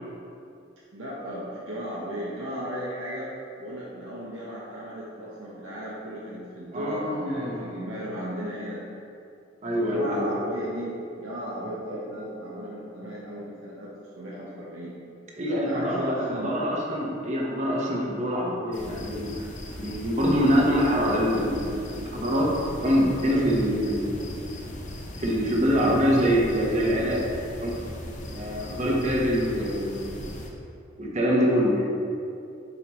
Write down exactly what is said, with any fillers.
لا، مش الجامعة العربية، الجامعة العربية دي حاجة. بقول لك من أول جامعة اتعملت أصلا في العالم كله كانت في الدول في, في اه. المغرب عندنا هنا. ايوه ايوه الجامعة ايوه. العربية دي الجامعة العربية بتاعتنا معمولة من زمان قوي، من سنة ألف وتسعمية وخمسة وأربعين. هي احنا فعايز حضاره أقول لك. حضاره اصلا، هي حضاره اصلا في الدول العربيه يعني. يمكن برضه من اقدم الح- الحضارات تمام هنا في ال- في ال- في البلاد العربيه زي زي العراق. تمام؟ آه، حضاره بابل وال- والكلام ده كله.